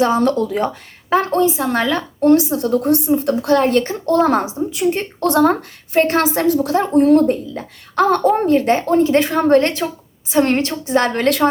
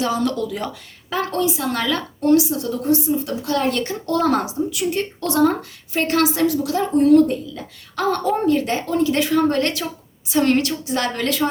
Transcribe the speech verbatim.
hizasında oluyor. Ben o insanlarla onuncu sınıfta, dokuzuncu sınıfta bu kadar yakın olamazdım. Çünkü o zaman frekanslarımız bu kadar uyumlu değildi. Ama on birde, on ikide şu an böyle çok samimi, çok güzel böyle şu an